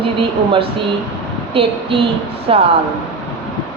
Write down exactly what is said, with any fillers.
Diri Umarsi, Teti Sal.